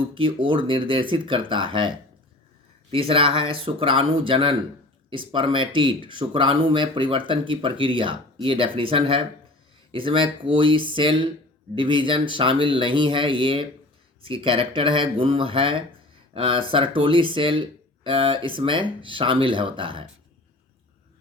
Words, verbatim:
की ओर निर्देशित करता है। तीसरा है शुक्राणु जनन, स्पर्मेटिड, शुक्राणु में परिवर्तन की प्रक्रिया, ये डेफिनेशन है। इसमें कोई सेल डिवीजन शामिल नहीं है, ये इसकी कैरेक्टर है, गुण है। सर्टोली सेल इसमें शामिल होता है।